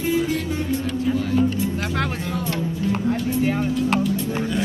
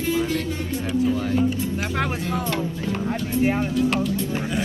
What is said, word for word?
If I was home, I'd be down in this whole community.